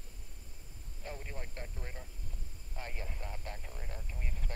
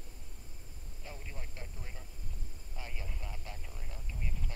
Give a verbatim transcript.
Uh, would you like back to radar? Uh, yes, uh, back to radar. Can we expect